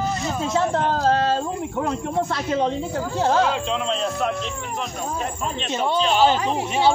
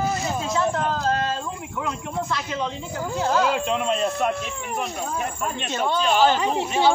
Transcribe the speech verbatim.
你底下的呃糯米口上专门撒给老林的，对不对？呃，叫那么也撒给平常的，撒给老，哎，都那个